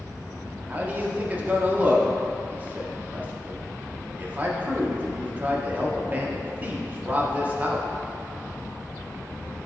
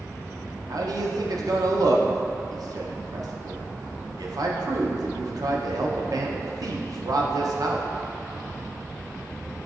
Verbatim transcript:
How do you think it's going to look? He said impressively. If I prove that you tried to help a band of thieves rob this house,